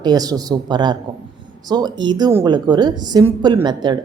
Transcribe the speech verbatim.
Taste சூப்பராக இருக்கும். So இது உங்களுக்கு ஒரு சிம்பிள் மெத்தட்.